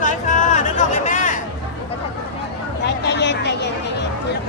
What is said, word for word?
ไปค่ะเดินออกเลยแม่ใจเย็นใจเย็นใจเย็น